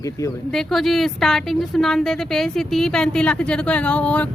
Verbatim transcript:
ਕੀਤੀ ਹੋਵੇ। ਦੇਖੋ ਜੀ ਸਟਾਰਟਿੰਗ ਸੁਣਾਉਂਦੇ ਤੇ ਪਏ ਸੀ तीस पैंतीस ਲੱਖ, ਜਦੋਂ ਕੋਈ ਹੈਗਾ ਉਹ